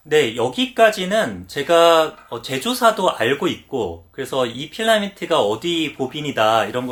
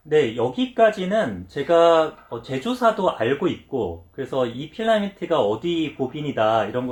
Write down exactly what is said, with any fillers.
네, 여기까지는 제가 제조사도 알고 있고, 그래서 이 필라멘트가 어디 보빈이다 이런 거